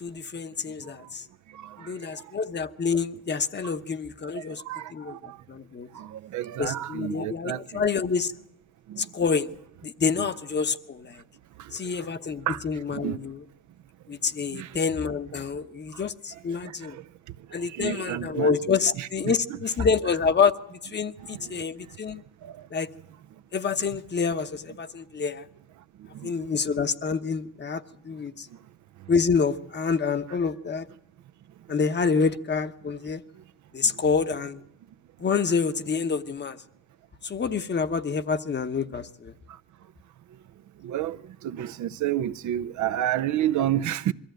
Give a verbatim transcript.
two different teams that though that once they are playing their style of game, you cannot just quickly know that they don't do it. Because Exactly, they are exactly. usually always scoring. They, they know how to just score. Like see Everton beating Man U with a ten man down. You just imagine. And the ten You man can down was just imagine. the inc- incident was about between each uh, between like Everton player versus Everton player having misunderstanding that had to do with raising of hand and all of that. And they had a red card from there. They scored and one zero to the end of the match. So what do you feel about the Everton and Newcastle? Well, to be sincere with you, I, I really don't.